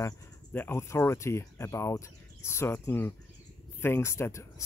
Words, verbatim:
the authority about certain things that